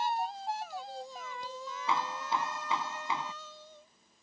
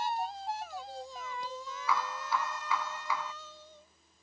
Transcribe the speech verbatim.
(no speech)